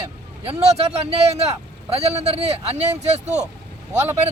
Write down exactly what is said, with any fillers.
ఎన్నో చోట్ల అన్యాయంగా ప్రజలందరినీ అన్యాయం చేస్తూ వాళ్ళపైన